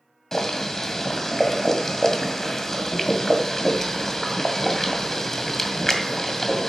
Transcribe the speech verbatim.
(no speech)